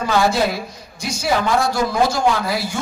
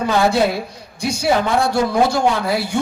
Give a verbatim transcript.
करना आ जाए, जिससे हमारा जो नौजवान है